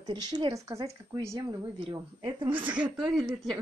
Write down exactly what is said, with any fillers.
Решили рассказать, какую землю мы берем. Это мы заготовили для